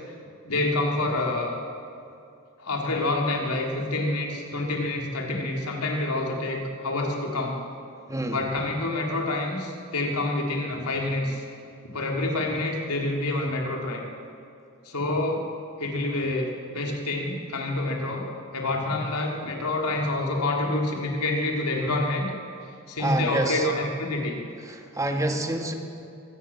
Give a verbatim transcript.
They'll come for uh, after a long time, like fifteen minutes, twenty minutes, thirty minutes. Sometimes it will also take hours to come. But Mm. coming to metro trains, they'll come within uh, five minutes. For every five minutes, there will be one metro train. So it will be a best thing coming to metro. Apart from that, metro trains also contribute significantly to the environment since they Ah, operate on yes. electricity. Ah, yes. Since